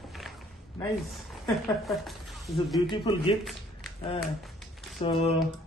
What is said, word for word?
Nice. It's a beautiful gift. Uh, so